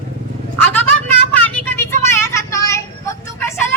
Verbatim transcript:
अगं बघ ना, पाणी कधीच वाया जातंय. मग तू कशाला